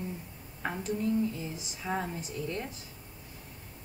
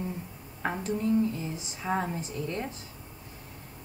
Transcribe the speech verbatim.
Aandoening is H M S-Edes.